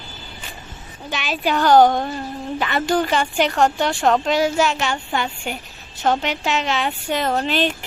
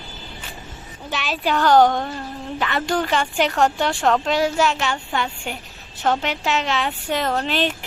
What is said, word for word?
guys দাদুর কাছে কত সবেদা গাছ আছে, সবেদা গাছে অনেক